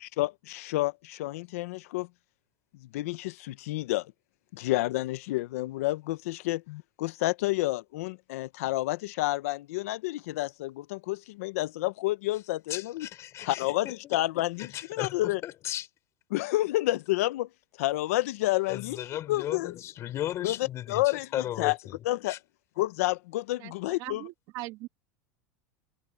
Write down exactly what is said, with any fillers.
شا... شا... شاهین ترنش گفت ببین چه سوتی داد، گردنش گرفتم رفت گفتش که گفت ستایار اون تراوت شهروندی رو نداری که دستا. گفتم کسکش من دست قبل خود یارم ستایار نبود تراوت شهروندی چی نداره. گفتم دست قبل تراوت شهروندی دست قبل یارش رو یارش دیدی چه تراوتی. گفتم گفت زب گفتم گوبای تو